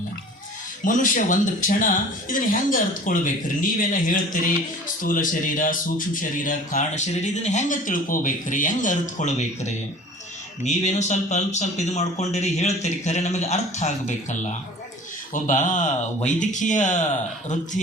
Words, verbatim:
ಮನುಷ್ಯ ಒಂದು ಕ್ಷಣ ಇದನ್ನು ಹೆಂಗೆ ಅರ್ಥಕೊಳ್ಬೇಕ್ರಿ? ನೀವೇನೋ ಹೇಳ್ತೀರಿ ಸ್ಥೂಲ ಶರೀರ, ಸೂಕ್ಷ್ಮ ಶರೀರ, ಕಾರಣ ಶರೀರ, ಇದನ್ನು ಹೆಂಗೆ ತಿಳ್ಕೊಬೇಕ್ರಿ, ಹೆಂಗೆ ಅರ್ಥಕೊಳ್ಬೇಕ್ರಿ? ನೀವೇನು ಸ್ವಲ್ಪ ಅಲ್ಪ ಸ್ವಲ್ಪ ಇದು ಮಾಡ್ಕೊಂಡಿರಿ ಹೇಳ್ತೀರಿ, ಖರೆ ನಮಗೆ ಅರ್ಥ ಆಗಬೇಕಲ್ಲ. ಒಬ್ಬ ವೈದ್ಯಕೀಯ ವೃತ್ತಿ